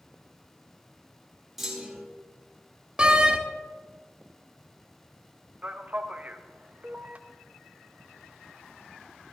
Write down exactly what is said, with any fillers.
Right on top of you.